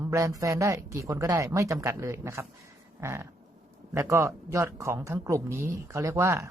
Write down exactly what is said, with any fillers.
แบรนด์แฟนได้กี่คนก็ได้ไม่จำกัดเลยนะครับอ่าแล้วก็ยอดของทั้งกลุ่มนี้เขาเรียกว่า